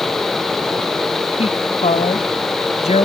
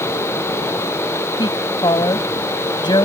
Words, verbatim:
He followed Joe